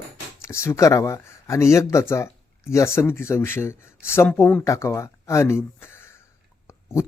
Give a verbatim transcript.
स्वीकारावा आणि एकदाचा या समितीचा विषय संपवून टाकावा आणि